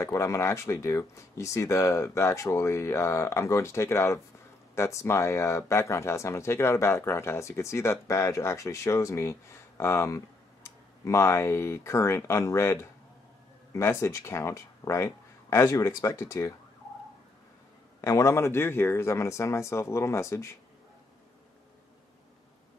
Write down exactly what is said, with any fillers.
like what I'm going to actually do. You see the, the actually, uh, I'm going to take it out of, that's my uh, background task. I'm going to take it out of background task. You can see that badge actually shows me um, my current unread message count, right? As you would expect it to. And what I'm going to do here is I'm going to send myself a little message.